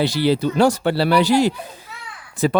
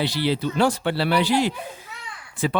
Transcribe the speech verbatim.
magie et tout. Non, c'est pas de la magie. C'est pas